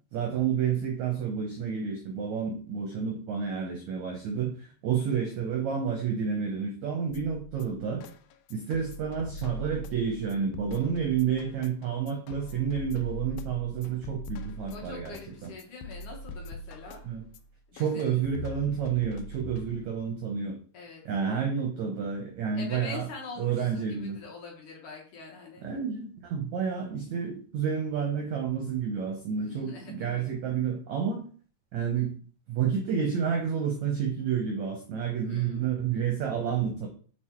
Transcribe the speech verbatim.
Zaten onu belirttikten sonra başına geliyor işte babam boşanıp bana yerleşmeye başladı. O süreçte böyle bambaşka bir dinamiğe dönüştü ama bir noktada da ister istemez şartlar hep değişiyor. Yani babanın evindeyken kalmakla senin evinde babanın kalması arasında çok büyük bir fark var gerçekten. O çok garip bir şey değil mi? Nasıldı mesela? Evet. Çok işte, özgürlük alanı tanıyor. Çok özgürlük alanı tanıyor. Evet. Yani her noktada yani e, bayağı sen olmuşsun gibi de olabilir belki yani. Hani. Yani, bayağı işte kuzenin bende kalması gibi aslında. Çok gerçekten bir ama yani vakitle geçiyor herkes odasına çekiliyor gibi aslında. Herkes birbirine bireysel alan da